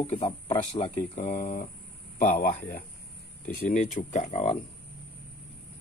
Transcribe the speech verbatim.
Kita press lagi ke bawah ya. Di sini juga kawan.